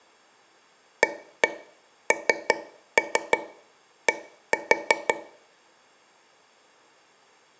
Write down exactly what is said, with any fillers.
(no speech)